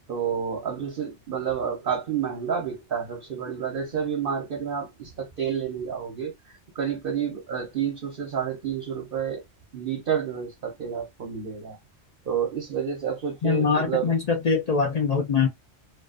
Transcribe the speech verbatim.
तो अब जैसे मतलब काफ़ी महंगा बिकता है, सबसे बड़ी बात ऐसे अभी मार्केट में आप इसका तेल लेने जाओगे तो करीब करीब तीन सौ से साढ़े तीन सौ रुपये लीटर जो है इसका तेल आपको मिलेगा। तो इस वजह से आप ये सोचिए मार्केट में मतलब। इसका तेल तो वाकई में बहुत महंगा